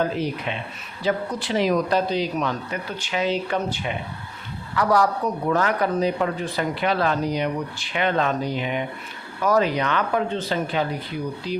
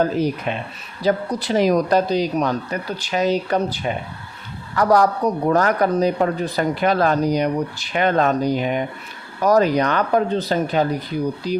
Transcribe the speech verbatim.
एक है, जब कुछ नहीं होता तो एक मानते हैं, तो छः एक कम छः। अब आपको गुणा करने पर जो संख्या लानी है वो छः लानी है, और यहाँ पर जो संख्या लिखी होती है